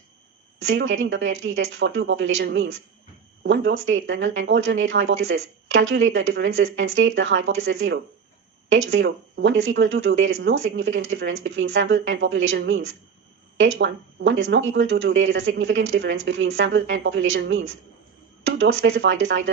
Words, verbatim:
zero heading the paired t-test for two population means. one Broad state the null and alternate hypothesis. Calculate the differences and state the hypothesis zero. H zero, one is equal to two. There is no significant difference between sample and population means. H one, one is not equal to two. There is a significant difference between sample and population means. two. Specify decide the